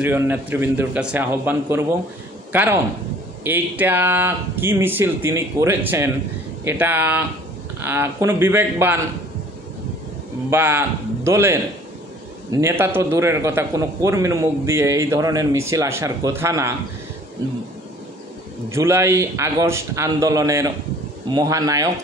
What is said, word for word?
নেতৃবৃন্দের কাছে আহ্বান করব, কারণ এইটা কি মিছিল তিনি করেছেন এটা কোনো বিবেকবান বা দলের নেতা তো দূরের কথা, কোনো কর্মীর মুখ দিয়ে এই ধরনের মিছিল আসার কথা না। জুলাই আগস্ট আন্দোলনের মহানায়ক